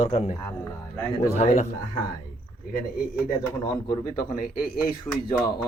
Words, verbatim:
দরকার নেই আল্লাহ ঝামেলা। হ্যাঁ এখানে এইটা যখন অন করবি তখন এই এই সুইচ